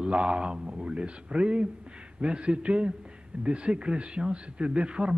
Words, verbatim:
L'âme ou l'esprit, ben c'était des sécrétions, c'était des formes